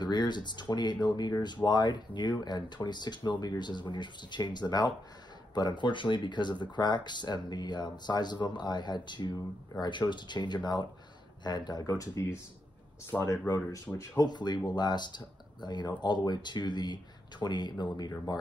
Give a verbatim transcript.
The rears, it's twenty-eight millimeters wide, new, and twenty-six millimeters is when you're supposed to change them out. But unfortunately, because of the cracks and the um, size of them, I had to, or I chose to change them out and uh, go to these slotted rotors, which hopefully will last, uh, you know, all the way to the twenty-eight millimeter mark.